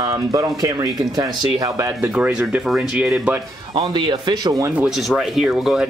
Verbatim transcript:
Um, but on camera you can kind of see how bad the grays are differentiated. But on the official one, which is right here, we'll go ahead